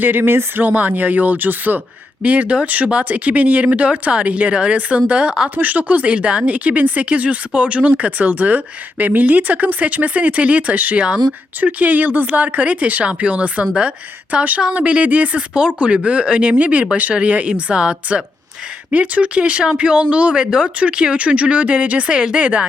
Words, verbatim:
Lerimiz Romanya yolcusu. bir dört Şubat iki bin yirmi dört tarihleri arasında altmış dokuz ilden iki bin sekiz yüz sporcunun katıldığı ve milli takım seçmesi niteliği taşıyan Türkiye Yıldızlar Karate Şampiyonası'nda Tavşanlı Belediyesi Spor Kulübü önemli bir başarıya imza attı. Bir Türkiye şampiyonluğu ve dört Türkiye üçüncülüğü derecesi elde eden